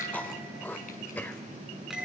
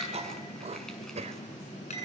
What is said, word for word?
(no speech)